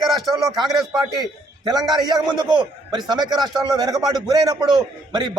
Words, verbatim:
రాష్ట్రాల్లో కాంగ్రెస్ పార్టీ తెలంగాణ ఇయ్యక ముందుకు మరి సమైక్య రాష్ట్రాల్లో వెనుకబాటు గురైనప్పుడు మరి